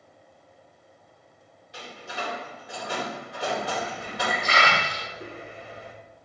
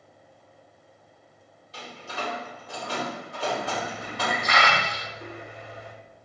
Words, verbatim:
(no speech)